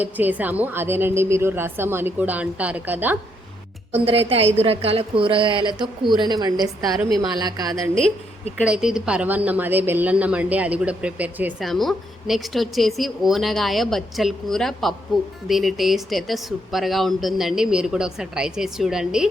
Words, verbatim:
చేసాము. అదేనండి మీరు రసం అని కూడా అంటారు కదా. కొందరైతే ఐదు రకాల కూరగాయలతో కూరని వండేస్తారు, మేము అలా కాదండి. ఇక్కడైతే ఇది పరవన్నం, అదే బెల్లన్నం అండి, అది కూడా ప్రిపేర్ చేసాము. నెక్స్ట్ వచ్చేసి ఓనగాయ బచ్చల కూర పప్పు. దీని టేస్ట్ అయితే సూపర్గా ఉంటుందండి, మీరు కూడా ఒకసారి ట్రై చేసి చూడండి.